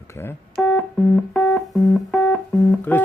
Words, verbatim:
이렇게. 그래서